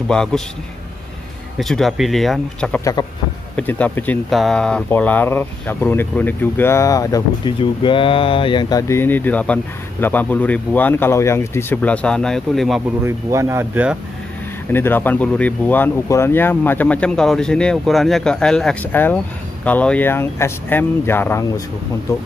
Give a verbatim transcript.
Bagus nih. Ini sudah pilihan, cakep-cakep. Pecinta-pecinta polar, ada kronik-kronik juga, ada hoodie juga. Yang tadi ini di delapan puluh ribuan, kalau yang di sebelah sana itu lima puluh ribuan ada. Ini delapan puluh ribuan, ukurannya macam-macam. Kalau di sini ukurannya ke L X L. Kalau yang S M jarang bosku untuk